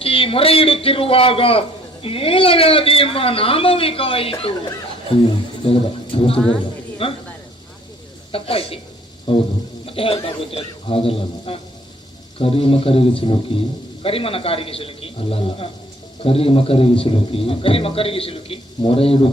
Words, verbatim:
ಈ ಮೊರೆ ಇಡುತ್ತಿರುವಾಗ ಮೂಲವ್ಯಾಧಿ ಎಂಬ ನಾಮವಿಕಾಯಿತು. ತಪ್ಪಾಯ್ತಿ? ಹೌದು. ಮತ್ತೆ ಹೇಳ್ತಾಗೋದ್ರೆ ಹಾಗಲ್ಲ. ಕರಿಮ ಕರಿಗೆ ಸಿಲುಕಿ, ಕರಿಮನ ಕಾರಿಗೆ ಸಿಲುಕಿ ಅಲ್ಲ ಅಲ್ಲ ಕರಿಮ ಕರಿಗೆ ಸಿಲುಕಿ, ಕರಿಮ ಕರಿಗೆ ಸಿಲುಕಿ ಮೊರೆ ಇಡು